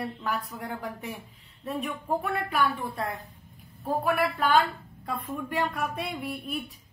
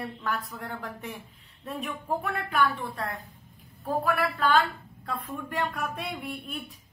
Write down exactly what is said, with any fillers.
Maths वगैरह बनते हैं। देन जो कोकोनट प्लांट होता है, कोकोनट प्लांट का फ्रूट भी हम खाते हैं, वी ईट